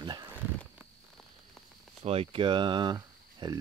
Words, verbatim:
It's like, uh,